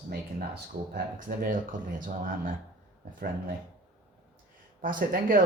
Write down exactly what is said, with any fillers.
making that a school pet, because they're really cuddly as well, aren't they? They're friendly. That's it then, girls.